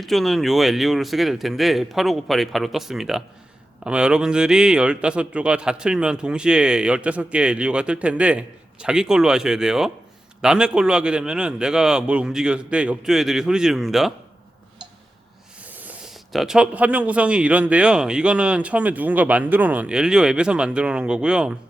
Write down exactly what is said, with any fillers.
조는 요 엘이오를 쓰게 될 텐데 팔오구팔이 바로 떴습니다. 아마 여러분들이 열다섯 조가 다 틀면 동시에 열다섯 개의 엘이오가 뜰 텐데 자기 걸로 하셔야 돼요. 남의 걸로 하게 되면은 내가 뭘 움직였을 때 옆조 애들이 소리 지릅니다. 자, 첫 화면 구성이 이런데요. 이거는 처음에 누군가 만들어 놓은 엘이오 앱에서 만들어 놓은 거고요.